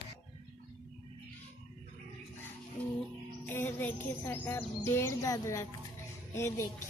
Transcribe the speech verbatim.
ਇਹ देखिए साडा बेर दा दरख्त, ये देखिए